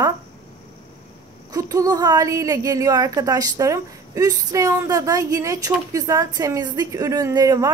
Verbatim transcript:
Kutulu haliyle geliyor arkadaşlarım. Üst reyonda da yine çok güzel temizlik ürünleri var.